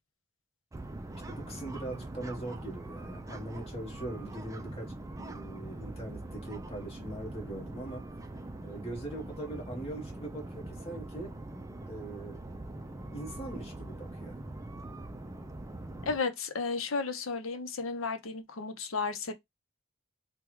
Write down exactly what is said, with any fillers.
İşte bu kısım birazcık bana zor geliyor yani. Anlamaya çalışıyorum. Dediğim birkaç e, internetteki paylaşımlarda da gördüm ama e, gözleri o kadar böyle anlıyormuş gibi bakıyor ki sanki e, insanmış gibi bakıyor. Evet, eee, şöyle söyleyeyim, senin verdiğin komutlar, set